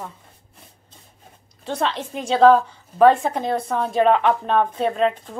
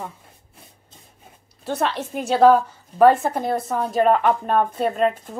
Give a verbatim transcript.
तुसा इसकी जगह बाई सकने हो जेड़ा अपना फेवरेट